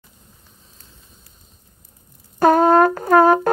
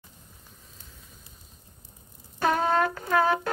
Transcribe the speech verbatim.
(no speech)